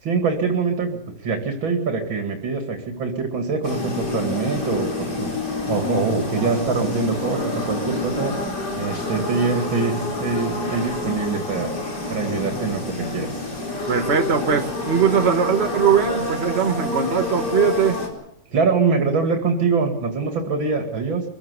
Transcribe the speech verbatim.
Sí, en cualquier momento, si aquí estoy para que me pidas aquí cualquier consejo, no sé, por tu alimento o, por tu, o, o- o que ya está rompiendo cosas o cualquier cosa, este, estoy, estoy, estoy, estoy disponible para, para ayudarte en lo que requieras. Perfecto, pues un gusto saludarte, Rubén. Pues ahí estamos en contacto. Cuídate. Claro, me agradó hablar contigo. Nos vemos otro día. Adiós.